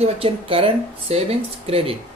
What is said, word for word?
వచ్చిన current savings credit